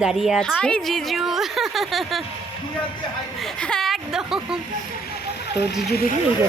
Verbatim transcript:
দাঁড়িয়ে আছে। হাই জিজু। একদম। তো জিজু দিদি এই